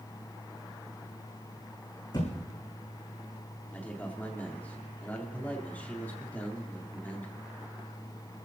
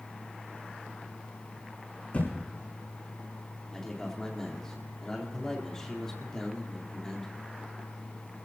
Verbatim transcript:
I take off my mask, and out of politeness she must put down the hook and mantle.